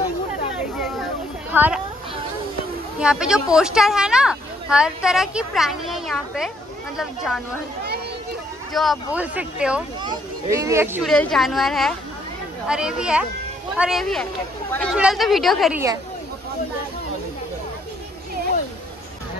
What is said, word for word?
हर यहाँ पे जो पोस्टर है ना, हर तरह की प्राणी है यहाँ पे, मतलब जानवर जो आप बोल सकते हो। ये भी एक चुड़ैल जानवर है, और ये भी है, और ये भी है। ये चुड़ैल तो वीडियो करी है।